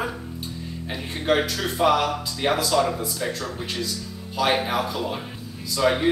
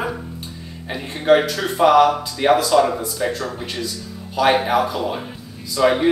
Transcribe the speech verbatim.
And you can go too far to the other side of the spectrum, which is high alkaline. So I use